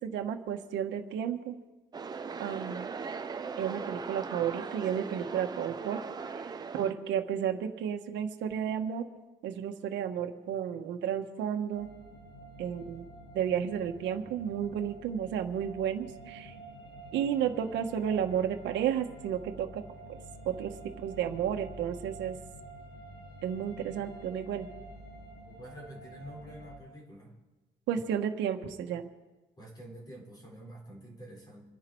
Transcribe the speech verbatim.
Se llama Cuestión de Tiempo. Um, es mi película favorita y es mi película de confort, porque a pesar de que es una historia de amor, es una historia de amor con un trasfondo eh, de viajes en el tiempo muy bonitos, o sea, muy buenos. Y no toca solo el amor de parejas, sino que toca pues, otros tipos de amor, entonces es, es muy interesante, es muy bueno. ¿Puedes repetir el nombre de la película? Cuestión de Tiempo se llama. Cuestión de Tiempo suena bastante interesante.